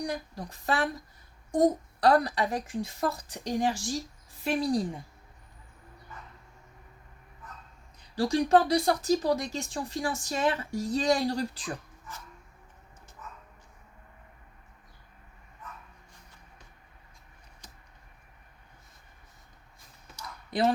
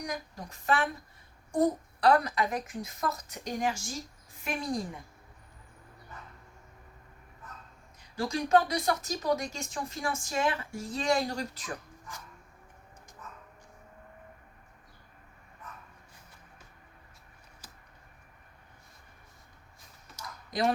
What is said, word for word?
donc femme, ou homme avec une forte énergie féminine. Donc une porte de sortie pour des questions financières liées à une rupture. Et on